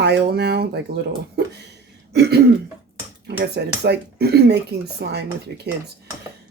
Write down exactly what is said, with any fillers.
pile now, like a little, like I said, it's like making slime with your kids.